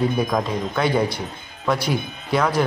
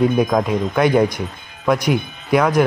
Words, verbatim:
દિલને કાંઠે રોકાઈ જાય છે. પછી ત્યાં જ